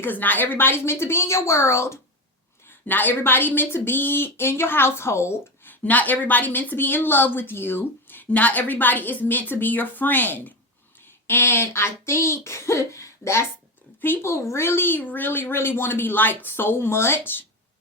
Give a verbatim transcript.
because not everybody's meant to be in your world. Not everybody meant to be in your household. Not everybody meant to be in love with you. Not everybody is meant to be your friend. And I think that's people really, really, really want to be liked so much